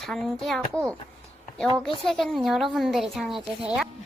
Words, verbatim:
단지하고 여기 세 개는 여러분들이 정해주세요.